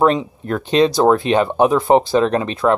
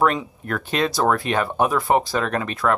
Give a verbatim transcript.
bring your kids, or if you have other folks that are going to be traveling